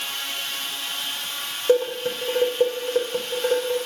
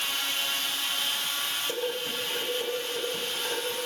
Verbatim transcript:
(no speech)